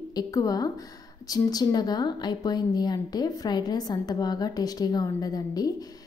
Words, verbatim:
ఎక్కువ చిన్న చిన్నగా అయిపోయింది అంటే ఫ్రైడ్ రైస్ అంత బాగా టేస్టీగా ఉండదండి.